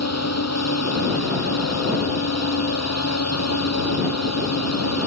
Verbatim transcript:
(no speech)